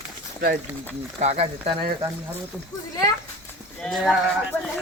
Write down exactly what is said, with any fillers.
કાકા જતા નહીં હતા સારું હતું